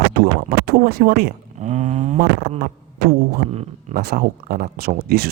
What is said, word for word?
mertua mertua si waria marna Tuhan nasahuk anak songot Yesus